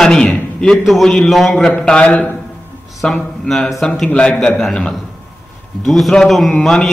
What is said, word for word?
आनी है। एक तो वो जी long reptile something like that animal, दूसरा तो मानिए